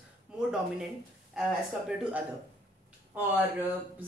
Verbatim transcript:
more dominant uh, as compared to other. और